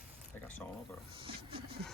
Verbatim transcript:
È che sono però.